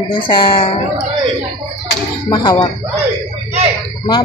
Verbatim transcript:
Dun sa Mahawak.